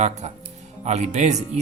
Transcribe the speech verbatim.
ali bez